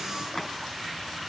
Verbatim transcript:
(no speech)